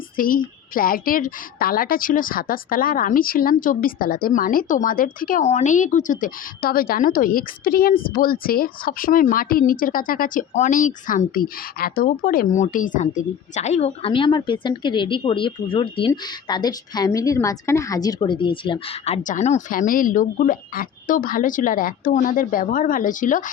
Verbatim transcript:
সেই ফ্ল্যাটের তালাটা ছিল সাতাশ তালা আর আমি ছিলাম চব্বিশ তালাতে, মানে তোমাদের থেকে অনেক উঁচুতে। তবে জানো তো এক্সপিরিয়েন্স বলছে সবসময় মাটির নিচের কাছাকাছি অনেক শান্তি, এত উপরে মোটেই শান্তি নেই। যাই হোক, আমি আমার পেশেন্টকে রেডি করিয়ে পুজোর দিন তাদের ফ্যামিলির মাঝখানে হাজির করে দিয়েছিলাম। আর জানো ফ্যামিলির লোকগুলো এত ভালো ছিল আর এত ওনাদের ব্যবহার ভালো ছিল